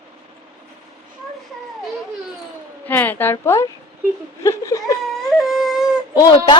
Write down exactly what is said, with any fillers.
হ্যাঁ তারপর ও তা